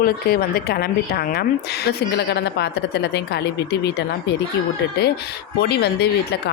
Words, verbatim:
ஸ்கூலுக்கு வந்து கிளம்பிட்டாங்க. சிங்கில் கடந்த பாத்திரத்தை எல்லாத்தையும் கழுவிட்டு வீட்டெல்லாம் பெருக்கி விட்டுட்டு பொடி வந்து வீட்டில்